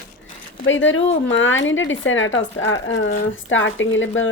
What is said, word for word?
അപ്പോൾ ഇതൊരു മാനിൻ്റെ ഡിസൈനാട്ടോ സ്റ്റാർട്ടിങ്ങിൽ